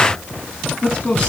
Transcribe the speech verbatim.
Let's go